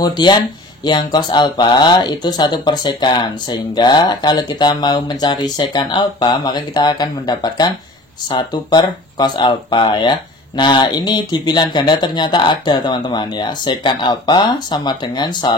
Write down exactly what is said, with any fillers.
Kemudian yang cos alfa itu satu per sekan, sehingga kalau kita mau mencari sekan alfa maka kita akan mendapatkan satu per cos alfa ya. Nah, ini di pilihan ganda ternyata ada teman-teman ya, sekan alfa sama dengan satu